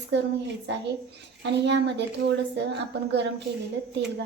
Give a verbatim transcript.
करून घ्यायचं आहे आणि यामध्ये थोडंसं आपण गरम केलेलं तेल